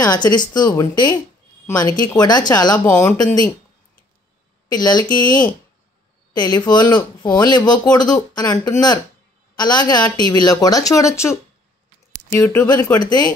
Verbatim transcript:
ఆచరిస్తూ ఉంటే మనకి కూడా చాలా బాగుంటుంది. పిల్లలకి టెలిఫోన్లు ఫోన్లు ఇవ్వకూడదు అని అంటున్నారు. అలాగా టీవీలో కూడా చూడొచ్చు. యూట్యూబ్ అని కొడితే